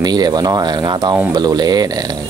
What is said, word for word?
มีเลยบ่เนาะงาต้องบลูเล่